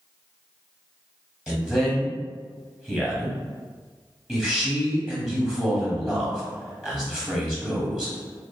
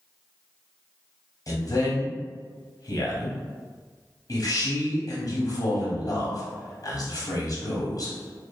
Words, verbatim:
And then he added, if she and you fall in love, as the phrase goes,